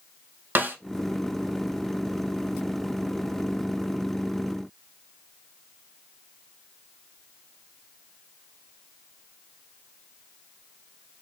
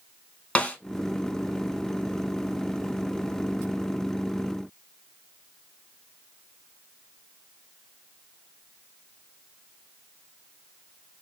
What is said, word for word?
(no speech)